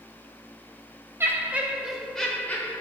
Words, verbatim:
(no speech)